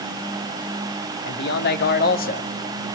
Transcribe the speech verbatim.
And beyond thy guard also.